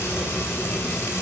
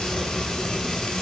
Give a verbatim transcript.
(no speech)